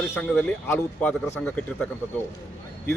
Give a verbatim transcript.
ಸಂಘದಲ್ಲಿ ಹಾಲು ಉತ್ಪಾದಕರ ಸಂಘ ಕಟ್ಟಿರ್ತಕ್ಕಂಥದ್ದು.